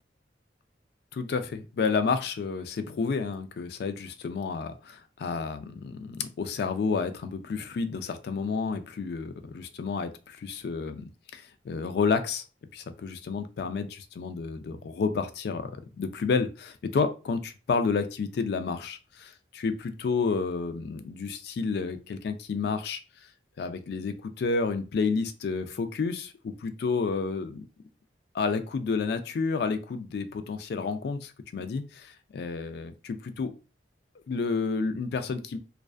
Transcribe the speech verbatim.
Tout à fait. Bah, la marche, heu, c'est prouvé, hein, que ça aide justement à à, mmh, au cerveau à être un peu plus fluide dans certains moments et plus, heu, justement à être plus, hem, heu, relax et puis ça peut justement te permettre justement de de repartir, heu, de plus belle. Mais toi, quand tu parles de l'activité de la marche, tu es plutôt, hem, du style, heu, quelqu'un qui marche avec les écouteurs, une playlist, heu, focus ou plutôt, heu, à l'écoute de la nature, à l'écoute des potentielles rencontres, ce que tu m'as dit? Heu, tu es plutôt le une personne qui